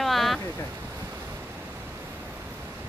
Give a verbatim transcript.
吗？可以可以。